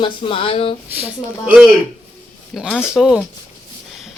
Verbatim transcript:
Mas maano. Mas mabaho. Yung aso.